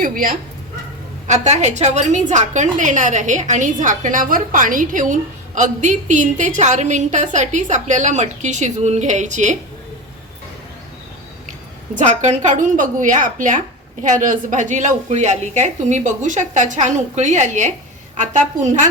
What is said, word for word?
ठेवूया. आता ह्याच्यावर मी झाकण देणार आहे आणि झाकणावर पाणी ठेवून अगदी तीन ते चार मिनिटासाठीच आपल्याला मटकी शिजवून घ्यायची आहे. झाकण काढून बघूया आपल्या ह्या रसभाजीला उकळी आली काय. तुम्ही बघू शकता छान उकळी आली आहे. आता पुन्हा